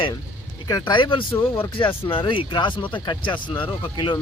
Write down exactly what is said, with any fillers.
ఇక్కడ tribals work చేస్తున్నారు. ఈ గ్రాస్ మొత్తం కట్ చేస్తున్నారు ఒక కిలో